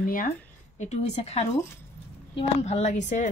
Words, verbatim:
ধনিয়া এটু হইছে খাৰু কিমান ভাল লাগিছে